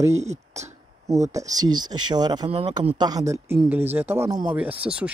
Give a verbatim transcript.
طريقة وتأسيس الشوارع في المملكة المتحدة الإنجليزية. طبعا هم بيأسسوا